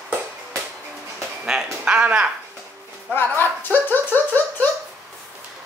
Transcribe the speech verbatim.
Nè, à nè. Các bạn, các bạn, chút chút chút chút chút.